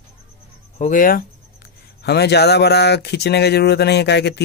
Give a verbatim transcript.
हो गया। हमें ज़्यादा बड़ा खींचने की ज़रूरत नहीं है, काहे कि